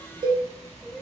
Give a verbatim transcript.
(no speech)